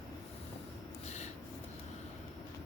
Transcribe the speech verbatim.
(no speech)